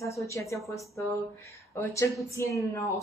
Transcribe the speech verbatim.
asociații au fost uh, cel puțin o